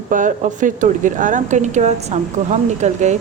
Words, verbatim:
पर और फिर थोड़ी देर आराम करने के बाद शाम को हम निकल गए